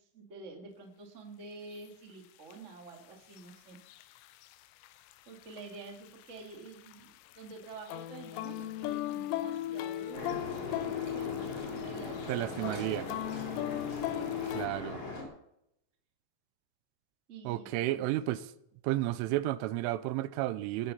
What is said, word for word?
de, de pronto son de silicona o algo así, no sé. Porque la idea es porque ahí donde trabajo te lastimaría. Claro. Y Ok, oye, pues, pues no sé si de pronto has mirado por Mercado Libre,